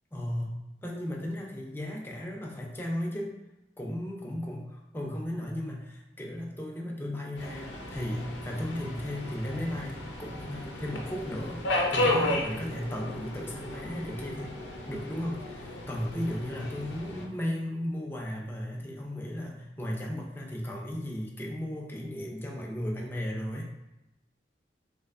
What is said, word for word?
Ờ, ơ, nhưng mà tính ra thì giá cả rất là phải chăng ấy chứ. Cũng cũng cũng ừ, không đến nỗi nhưng mà, kiểu là, tôi nếu mà tôi bay ra thì phải tốn tiền thêm tiền vé máy bay, cũng thêm một phút nữa, thì cái đó là mình có thể tự tự săn vé này kia thì được, đúng hông? Còn ví dụ như là tôi muốn mang mua quà về thì ông nghĩ là ngoài chả mực ra thì còn cái gì, kiểu, mua kỷ niệm cho mọi người, bạn bè đồ ấy?